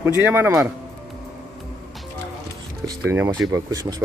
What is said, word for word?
Kuncinya mana, Mar? Setirnya masih bagus, Mas.